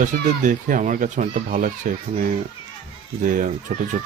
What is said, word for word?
আসলে দেখে আমার কাছে অনেকটা ভালো লাগছে এখানে যে ছোট ছোট